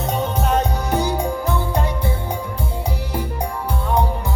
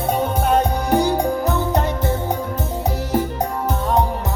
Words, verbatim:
(no speech)